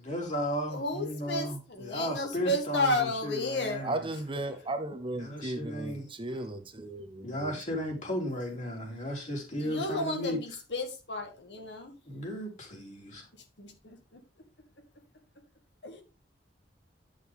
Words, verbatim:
That's all. Who's space? Ain't no space star over here. I just been, I just been keeping chill until y'all shit ain't potent right now. Y'all shit still. You're the one that be spit sparking, you know. Girl, please.